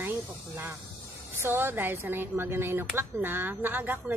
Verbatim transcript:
nine o'clock. So, dahil sa mag nine o'clock na, naaga ko na